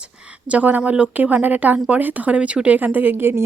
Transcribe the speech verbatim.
যখন আমার লক্ষ্মী ভাণ্ডারে টান পড়ে তখন আমি ছুটে এখান থেকে গিয়ে নিয়ে